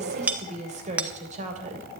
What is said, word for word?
It ceased to be a scourge to childhood.